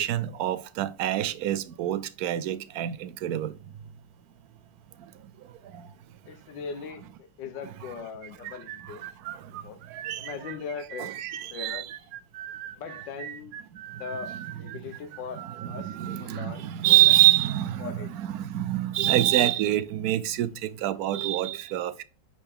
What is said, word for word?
of the ash is both tragic and incredible. It's really is a uh, double-edged sword. Imagine their tra- terror, but then the ability for us to learn so much for it. Exactly, it makes you think about what fear